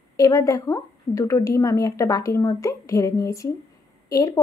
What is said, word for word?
এবার দেখো দুটো ডিম আমি একটা বাটির মধ্যে ঢেলে নিয়েছি। এরপর